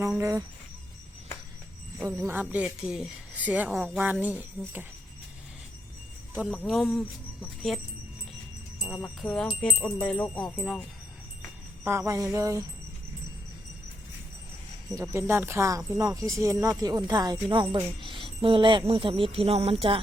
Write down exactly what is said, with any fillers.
น้องเด้อต้นมาอัปเดตที่เสียออกวานนี้นี่กะต้นหมักยมหมักเพชรแล้วหมักเขือเพชรอ้นใบโลกออกพี่น้องปาไว้นี่เลยนี่จะเป็นด้านข้างพี่น้องที่เซียนนอกที่อ้นถ่ายพี่น้องเบิ่งมือแรกมือทำอิฐพี่น้องมันจะ